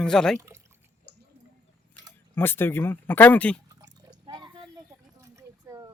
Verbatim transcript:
झालाय मस्तपैकी. मग मग काय म्हणती